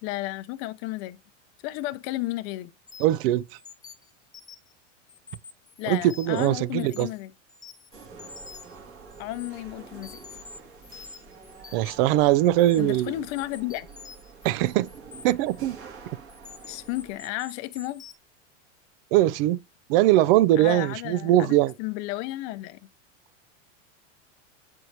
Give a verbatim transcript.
لا لا، مش ممكن اقول كلمه زي دي. بس وحش بقى بتكلم مين غيري؟ قلتي قلتي لا قلتي لا، كله، انا انا مسجل ممكن لك كلمه اصلا. زي دي. عمري ما قلت كلمه زي دي. ماشي، طب احنا عايزين ده انت نخلي. بتخوني بتخوني واحده بيئه. مش ممكن، انا عامله شقتي موف. قلتي يعني لافندر، يعني مش موف موف قاعده يعني. اقسم بالله، وين انا ولا ايه؟